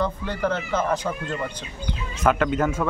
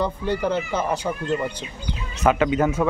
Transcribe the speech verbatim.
ফলে তারা একটা আশা খুঁজে পাচ্ছে। সাতটা বিধানসভা